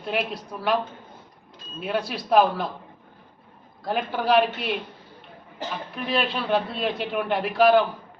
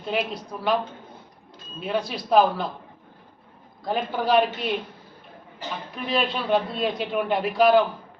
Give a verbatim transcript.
వ్యతిరేకిస్తున్నాం, నిరసిస్తూ ఉన్నాం. కలెక్టర్ గారికి అక్రిడిటేషన్ రద్దు చేసేటువంటి అధికారం